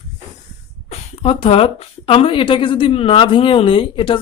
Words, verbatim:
অর্থাৎ আমরা এটাকে যদি না ভেঙেও নেই, এটা